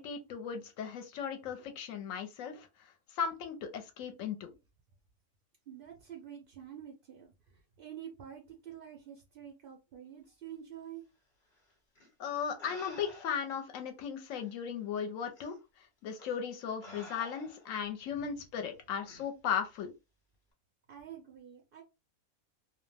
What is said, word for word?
towards the historical fiction myself, something to escape into. That's a great genre too. Any particular historical periods you enjoy? Uh, I'm a big fan of anything set during World War two. The stories of resilience and human spirit are so powerful. I agree. I